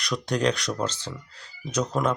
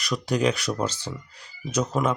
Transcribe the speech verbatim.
একশো থেকে একশো পার্সেন্ট। যখন